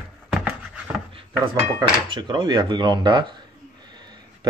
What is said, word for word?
Teraz Wam pokażę w przekroju, jak wygląda.